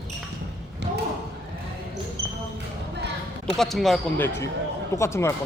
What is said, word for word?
똑같은 거 할 건데 귀, 똑같은 거 할 건데